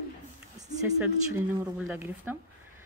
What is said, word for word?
سه صد و چهل و نه روبل گرفتم.